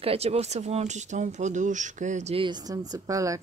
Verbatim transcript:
Czekajcie, bo chcę włączyć tą poduszkę. Gdzie jest ten cypelek?